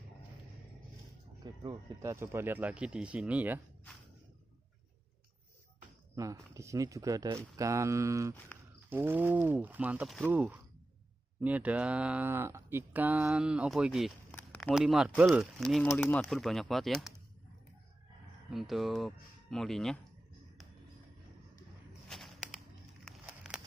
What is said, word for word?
Oke bro, kita coba lihat lagi di sini ya. Nah, di sini juga ada ikan. Uh, mantap bro. Ini ada ikan opo iki? Moli marble. Ini moli marble banyak banget ya. Untuk molinya.